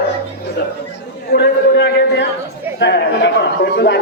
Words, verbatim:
করে করে আগে দেয়া